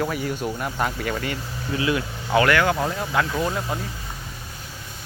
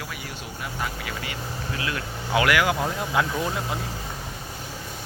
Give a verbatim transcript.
ยกมายืนสูงนะทางเปียกวันนี้ลื่นๆเอาแล้วครับเอาแล้วดันโครนแล้วตอนนี้